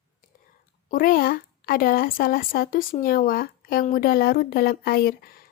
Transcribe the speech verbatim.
Urea adalah salah satu senyawa yang mudah larut dalam air,